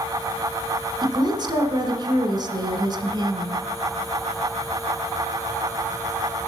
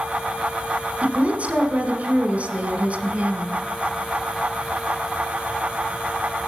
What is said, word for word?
He glanced up rather curiously at his companion.